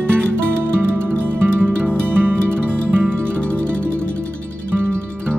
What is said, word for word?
(no speech)